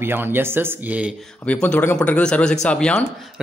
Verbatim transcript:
Abhiyan S S A. அப்போ எப்போ தொடங்கப்பட்டிருக்கிறது சர்வசிக்ஷா அபியான்?